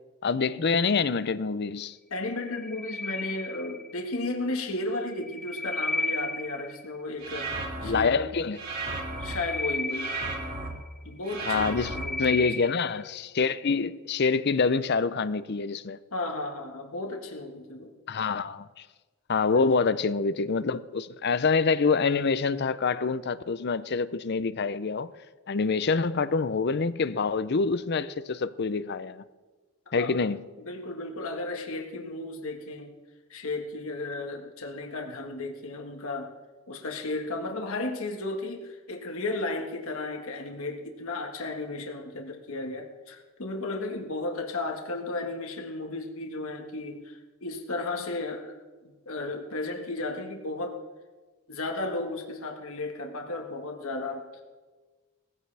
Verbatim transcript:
आप देखते हो या नहीं एनिमेटेड मूवीज? एनिमेटेड मूवीज मैंने अ, देखी नहीं है। मैंने शेर वाली देखी थी, उसका नाम मुझे याद नहीं आ रहा, जिसमें वो एक अ, शेर लायन था। किंग। शायद वही वही बहुत अच्छी हाँ, मूवी थी। जिसमें ये किया ना, शेर की शेर की डबिंग शाहरुख खान ने की है जिसमें। हाँ हाँ हाँ हाँ, बहुत अच्छी मूवी थी वो। हाँ हाँ, वो बहुत अच्छी मूवी थी कि मतलब उस ऐसा नहीं था कि वो एनिमेशन था, कार्टून था तो उसमें अच्छे से कुछ नहीं दिखाया गया हो। एनिमेशन और कार्टून होने के बावजूद उसमें अच्छे से सब कुछ दिखाया है है कि नहीं? हाँ बिल्कुल बिल्कुल, अगर शेर की मूव्स देखें, शेर की अगर चलने का ढंग देखें, उनका उसका शेर का मतलब हर एक चीज जो थी एक रियल लाइन की तरह, एक एनिमेट, इतना अच्छा एनिमेशन उनके अंदर किया गया। तो मेरे को लगता है कि बहुत अच्छा। आजकल तो एनिमेशन मूवीज भी जो है कि इस तरह से प्रेजेंट की जाती है कि बहुत ज्यादा लोग उसके साथ रिलेट कर पाते हैं और बहुत ज्यादा